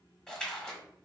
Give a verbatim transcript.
(no speech)